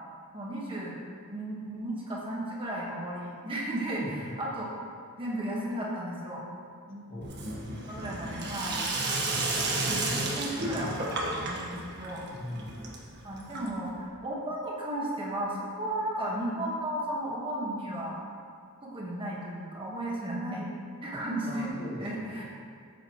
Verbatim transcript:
もうにじゅうににちかさんにちぐらいの終わりで、あと全部休みだったんですよ。それぐらいまで、まあ、じゅっぷんぐらいあったんですけど、あでも、お盆に関しては、そこはなんか日本のそのお盆には特にないというか、お盆休みはないって感じで、